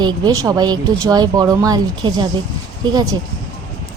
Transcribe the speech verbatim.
দেখবে সবাই একটু জয় বড় মা লিখে যাবে, ঠিক আছে?